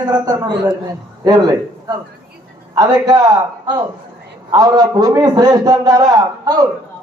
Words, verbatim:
ಇರ್ಲಿ ಅದಕ್ಕ ಅವ್ರ ಭೂಮಿ ಶ್ರೇಷ್ಠ ಅಂದಾರ